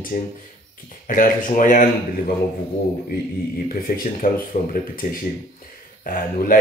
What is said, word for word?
I believe I'm a perfection comes from repetition and